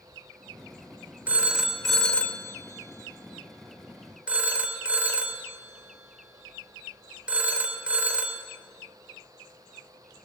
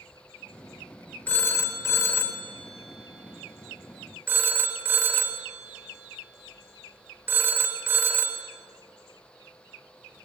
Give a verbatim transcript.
(no speech)